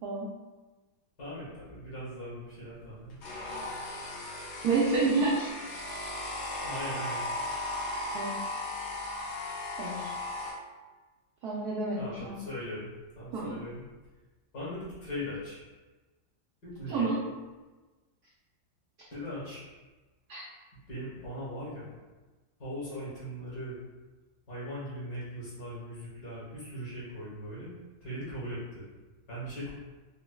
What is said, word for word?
Devam et. Biraz zor bir şeyler tahmin. Mesela. Hayır, hayır. Hayır. Hayır. Tahmin edemedim Tamam, şu hadi an. söylüyorum. Tamam, Tamam. söylüyorum. Bana dedi ki trade aç. Dedim ki niye? Tamam. Dedi aç. Benim bana var ya, house itemları, hayvan gibi necklace'lar, yüzükler, bir sürü şey koydu böyle. Trade'i kabul etti. Ben bir şey